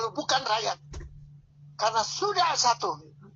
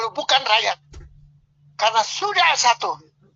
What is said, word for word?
bukan rakyat. Karena sudah satu.